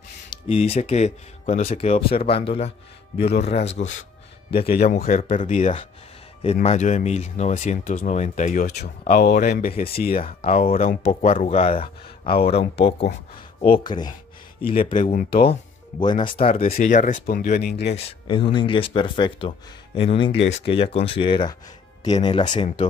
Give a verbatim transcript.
Y dice que cuando se quedó observándola, vio los rasgos de aquella mujer perdida en mayo de mil novecientos noventa y ocho, ahora envejecida, ahora un poco arrugada, ahora un poco ocre, y le preguntó buenas tardes, y ella respondió en inglés, en un inglés perfecto, en un inglés que ella considera tiene el acento